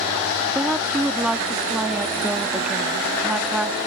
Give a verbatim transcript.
Perhaps you would like to fly at go again, like last